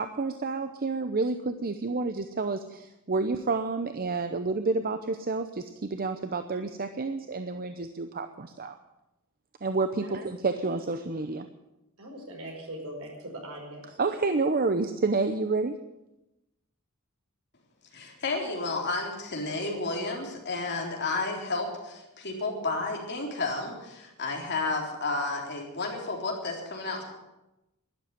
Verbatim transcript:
popcorn style, Karen, really quickly, if you want to just tell us where you're from and a little bit about yourself, just keep it down to about thirty seconds, and then we're going to just do popcorn style. And where people I, can catch you on social media. I was going to actually go back to the audience. Okay, no worries. Tanae, you ready? Hey, well, I'm Tanae Williams, and I help people buy income. I have uh, a wonderful book that's coming out